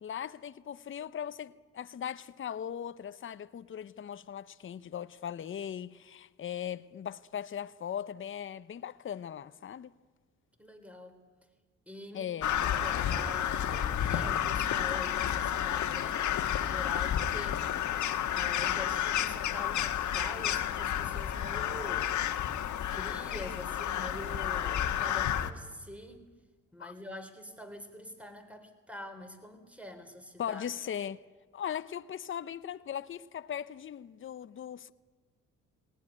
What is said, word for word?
Lá você tem que ir pro frio para você a cidade ficar outra, sabe? A cultura de tomar um chocolate quente, igual eu te falei, é, bastante para tirar foto, é bem, é bem bacana lá, sabe? Que legal. E me É. conta mais assim, como que é o pessoal aí nessa sua área rural, porque é, eu gosto de ir em São Paulo capital e eu sinto as pessoas meio frias, assim, meio cada um por si, mas eu acho que isso talvez por estar na capital, mas como que é na sua Pode cidade? ser. Olha, aqui o pessoal é bem tranquilo. Aqui fica perto de, do, dos